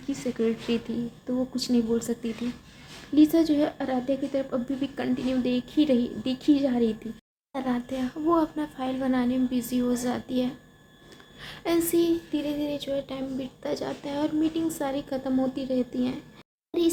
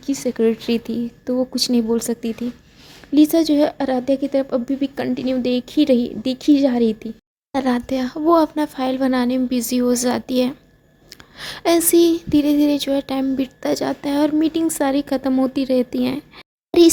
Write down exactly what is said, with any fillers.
की सेक्रेटरी थी तो वो कुछ नहीं बोल सकती थी। लिसा जो है आराध्या की तरफ अभी भी कंटिन्यू देख ही रही देखी जा रही थी। आराध्या वो अपना फाइल बनाने में बिजी हो जाती है। ऐसे ही धीरे धीरे जो है टाइम बीतता जाता है और मीटिंग सारी ख़त्म होती रहती हैं।